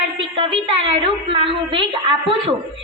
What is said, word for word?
કવિતાના રૂપમાં હું વેગ આપું છું।